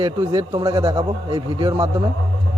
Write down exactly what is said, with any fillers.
A to Z তোমরাকে দেখাবো এই ভিডিওর মাধ্যমে।